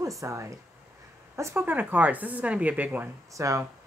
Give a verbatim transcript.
suicide. Let's poke on the cards. This is going to be a big one. So